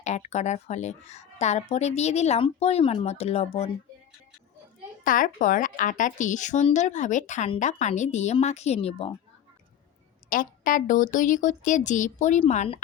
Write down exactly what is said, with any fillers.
Add করার ফলে। তারপরে দিয়ে দিলাম পরিমাণ মতো লবণ। তারপর আটাটি সুন্দরভাবে ঠান্ডা পানি দিয়ে মাখিয়ে নেব। একটা ডো তৈরি করতে যে পরিমাণ